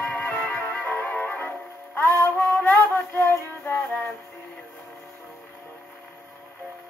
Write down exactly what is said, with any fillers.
I won't ever tell you that I'm